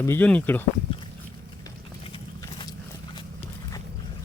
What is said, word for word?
બીજો નીકળો